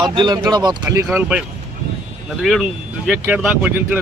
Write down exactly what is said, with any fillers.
दिल्यानंतर खाली करायला पाहिजे, नाही एक खेळ दाखवायचे